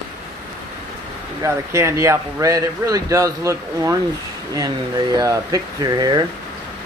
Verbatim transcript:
We got a candy apple red. It really does look orange in the uh, picture here.